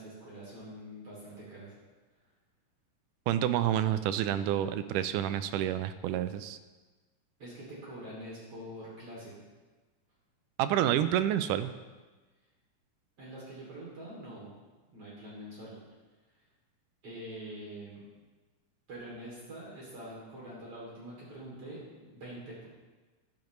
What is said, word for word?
escuelas son bastante caras. ¿Cuánto más o menos está oscilando el precio de una mensualidad de una escuela de esas? Es que te cobran es por clase. Ah, pero no hay un plan mensual. En las que yo he preguntado, no, no hay plan mensual. Eh, pero en esta estaban cobrando la última que pregunté, veinte.